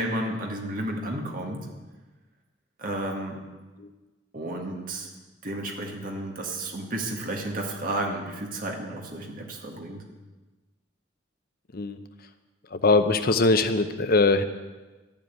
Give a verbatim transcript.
wenn man an diesem Limit ankommt, ähm, und dementsprechend dann das so ein bisschen vielleicht hinterfragen, wie viel Zeit man auf solchen Apps verbringt. Mhm. Aber mich persönlich hindert äh